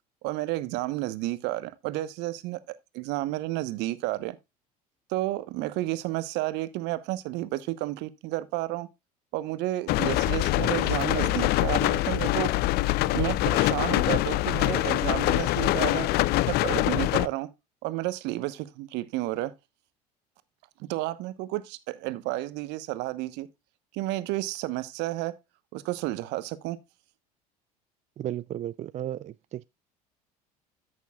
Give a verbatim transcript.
और मेरे एग्ज़ाम नज़दीक आ रहे हैं और जैसे-जैसे न अ, एग्ज़ाम मेरे नज़दीक आ रहे हैं, तो मेरे को ये समस्या आ रही है कि मैं अपना सिलेबस भी कंप्लीट नहीं कर पा रहा हूँ और मुझे जैसे-जैसे मेरे एग्ज़ाम नज़दीक आ रहे हैं, तो मैं परेशान हो गया हूँ कि मेरे एग्ज़ाम भी नज़दीक आ रहे हैं, मैं पढ़ भी नहीं पा रहा हूँ और मेरा सिलेबस भी कंप्लीट नहीं हो रहा है। तो आप मेरे को कुछ ए एडवाइस दीजिए, सलाह दीजिए कि मैं जो इस समस्या है, उसको सुलझा सकूँ। बिल्कुल, बिल्कुल। अ, देख